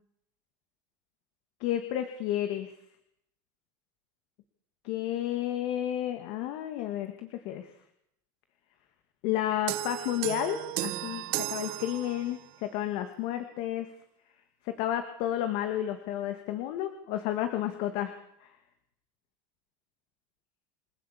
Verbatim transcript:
¿Qué prefieres? ¿Qué? Ay, a ver, ¿qué prefieres? ¿La paz mundial? Así se acaba el crimen, se acaban las muertes, se acaba todo lo malo y lo feo de este mundo. ¿O salvar a tu mascota?